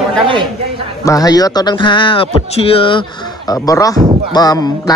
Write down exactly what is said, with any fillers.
bà hay giờ tôi đang tha bật chia bờ rót bà